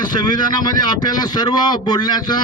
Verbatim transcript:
संविधानामध्ये आपल्याला सर्व बोलण्याचा